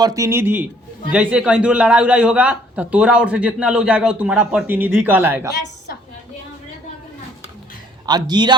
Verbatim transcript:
प्रतिनिधि, जैसे कहीं दूर लड़ाई उड़ाई होगा तो तोरा ओर से जितना लोग जाएगा वो तुम्हारा प्रतिनिधि कहलाएगा। आ गिरा